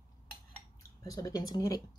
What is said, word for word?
bakso bikin sendiri.